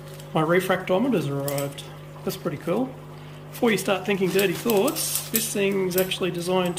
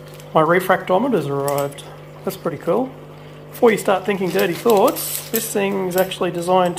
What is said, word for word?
My refractometer's arrived. That's pretty cool. Before you start thinking dirty thoughts, this thing's actually designed